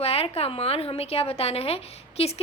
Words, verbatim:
square का मान हमें क्या बताना है, किसके